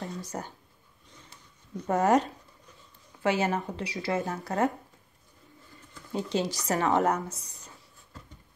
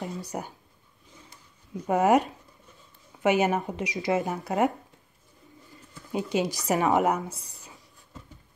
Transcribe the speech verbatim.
qilamiz. bir va yana xuddi shu joydan kirib ikkinchisini olamiz.